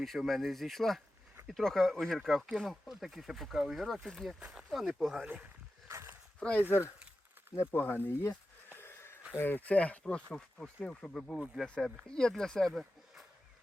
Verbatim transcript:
Ще в мене зійшла. І трохи огірка вкинув. Ось такий ще поки огірочок є. Ну, непоганий. Фрайзер непоганий є. Це просто впустив, щоб було для себе. Є для себе.